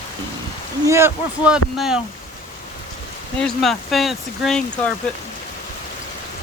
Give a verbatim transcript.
Yep, we're flooding now. Here's my fancy green carpet.